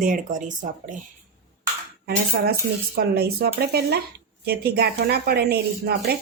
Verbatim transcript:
add કરીશું આપણે અને સરસ મિક્સ કરી લઈશું આપણે પહેલાં, જેથી ગાંઠો ના પડે ને એ રીતનું આપણે